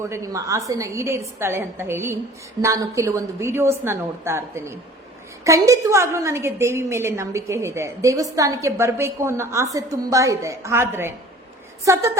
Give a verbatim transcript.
ನಿಮ್ಮ ಆಸೆನ ಈಡೇರಿಸ್ತಾಳೆ ಅಂತ ಹೇಳಿ ನಾನು ಕೆಲವೊಂದು ವಿಡಿಯೋಸ್ನ ನೋಡ್ತಾ ಇರ್ತೀನಿ. ಖಂಡಿತವಾಗ್ಲೂ ನನಗೆ ದೇವಿ ಮೇಲೆ ನಂಬಿಕೆ ಇದೆ, ದೇವಸ್ಥಾನಕ್ಕೆ ಬರಬೇಕು ಅನ್ನೋ ಆಸೆ ತುಂಬಾ ಇದೆ. ಆದ್ರೆ ಸತತ